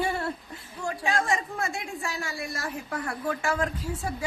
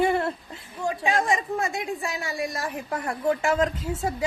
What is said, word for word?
गोटा वर्क मध्ये डिझाईन आलेलं आहे पहा. गोटा वर्क हे सध्या